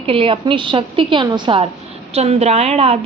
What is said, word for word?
के लिए अपनी शक्ति के अनुसार चंद्रायण आदि